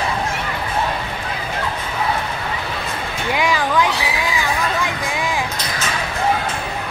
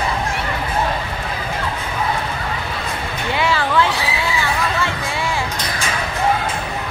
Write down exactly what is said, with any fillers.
Yeah, I like that. I like that.